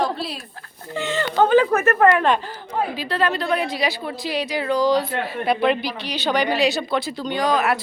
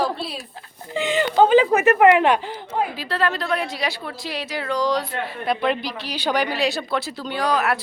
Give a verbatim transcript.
Please ও বলে কইতে পারে না। দিদা আমি তোমাকে জিজ্ঞাসা করছি এই যে রোজ তারপর বিকি সবাই মিলে এসব করছে, তুমিও আছো